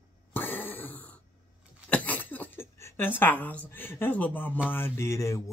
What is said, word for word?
That's how I was, that's what my mind did at work.